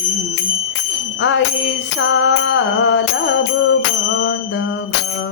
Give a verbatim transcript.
ऐसा लब बांधा